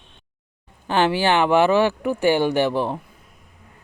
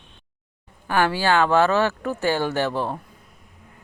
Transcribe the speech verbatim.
আমি আবারও একটু তেল দেব।